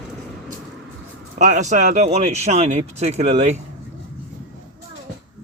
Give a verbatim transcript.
Like I say, I don't want it shiny particularly.